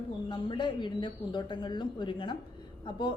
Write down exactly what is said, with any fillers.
നമ്മുടെ വീടിൻ്റെ പൂന്തോട്ടങ്ങളിലും ഒരുങ്ങണം. അപ്പോൾ